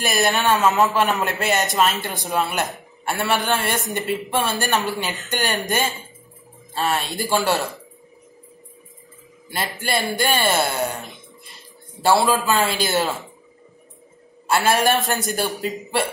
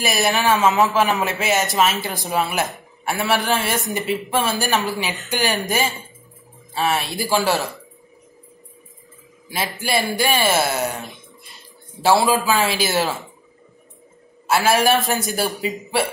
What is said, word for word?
இல்லை இல்லைன்னா நம்ம அம்மா அப்பா நம்மளை போய் ஏதாச்சும் வாங்கிட்டு வர சொல்லுவாங்கள்ல, அந்த மாதிரி தான் வியூவர்ஸ் இந்த பிப்பை வந்து நம்மளுக்கு நெட்டிலேருந்து இது கொண்டு வரும். நெட்லேருந்து டவுன்லோட் பண்ண வேண்டியது வரும். அதனால தான் ஃப்ரெண்ட்ஸ் இது பிப்பு